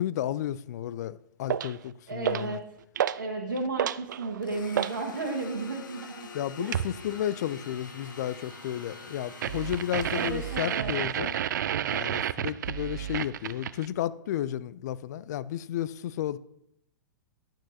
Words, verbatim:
Suyu da alıyorsun orada alkol kokusunu. Evet. Yani. Evet, cam açmışsınızdır evinde zaten. Ya bunu susturmaya çalışıyoruz biz daha çok böyle. Ya hoca biraz da böyle sert bir hoca. Yani sürekli böyle şey yapıyor. Çocuk atlıyor hocanın lafına. Ya biz diyor sus ol.